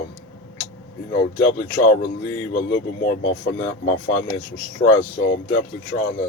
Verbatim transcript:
you know, definitely try to relieve a little bit more of my, my financial stress. So I'm definitely trying to